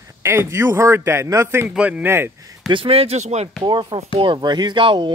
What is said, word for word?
And you heard that. Nothing but net. This man just went four for four, bro. He's got one.